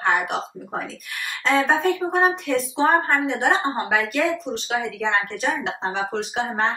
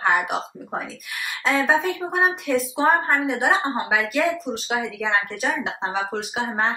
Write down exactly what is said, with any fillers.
پرداخت میکنید. و فکر میکنم تسکو هم همینو داره. آها و یه فروشگاه دیگر هم که جا انداختم و فروشگاه من